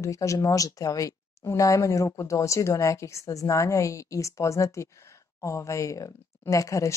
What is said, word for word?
i kaže možete ovaj, u najmanju ruku doći do nekih saznanja i, i spoznati ovaj, neka rešenja